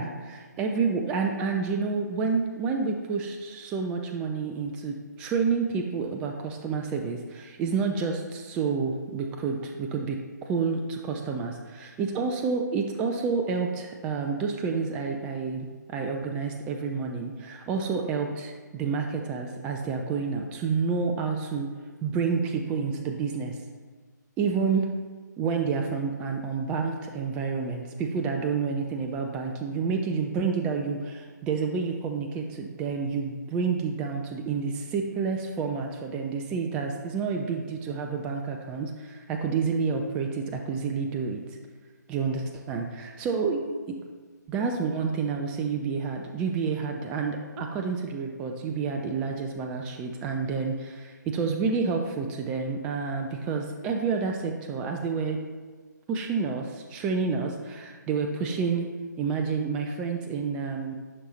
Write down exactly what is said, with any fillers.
every and and you know when when we push so much money into training people about customer service, it's not just so we could we could be cool to customers. It also it also helped, um, those trainings I, I I organized every morning also helped the marketers as they are going out to know how to bring people into the business, even when they are from an unbanked environment, people that don't know anything about banking. You make it, you bring it out, you there's a way you communicate to them, you bring it down to the, in the simplest format for them. They see it as it's not a big deal to have a bank account. I could easily operate it, I could easily do it. Do you understand? So that's one thing I would say U B A had. U B A had, and according to the reports, U B A had the largest balance sheet, and then it was really helpful to them uh, because every other sector, as they were pushing us, training us, they were pushing. Imagine my friends in um,